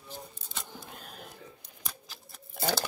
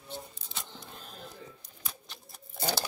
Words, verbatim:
Okay.